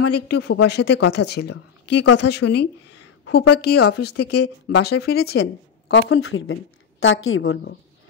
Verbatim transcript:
আমার একটু ফুপার সাথে কথা ছিল। কি কথা শুনি? ফুপা কি অফিস থেকে বাসায় ফিরেছেন? কখন ফিরবেন? তাকেই বলবো।